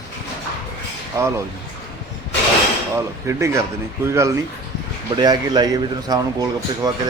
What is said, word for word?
ਆ ਲਓ ਜੀ, ਆ ਲਓ ਫੀਡਿੰਗ ਕਰਦੇ ਨੇ, ਕੋਈ ਗੱਲ ਨਹੀਂ। ਵਡਿਆ ਕੇ ਲਾਈਏ ਵੀ ਤੈਨੂੰ ਸ਼ਾਮ ਨੂੰ ਗੋਲ ਗੱਪੇ ਖਵਾ ਕੇ